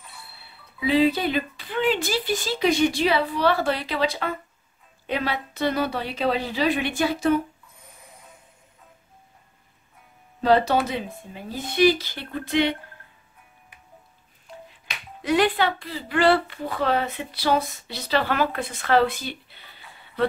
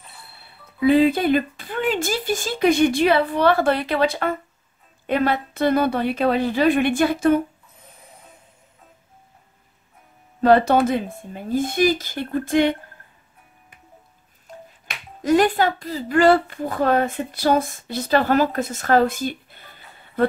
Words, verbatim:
Le guide le plus difficile que j'ai dû avoir dans Yokai Watch un. Et maintenant dans Yokai Watch deux, je l'ai directement. Mais attendez, mais c'est magnifique, écoutez. Laissez un pouce bleu pour euh, cette chance. J'espère vraiment que ce sera aussi